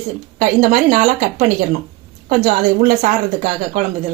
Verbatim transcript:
இந்த மாதிரி நாளாக கட் பண்ணிக்கிறணும், கொஞ்சம் அது உள்ளே சாறுறதுக்காக குழம்பு இதில்.